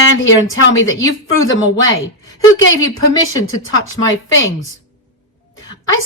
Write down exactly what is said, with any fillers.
stand here and tell me that you threw them away? Who gave you permission to touch my things? I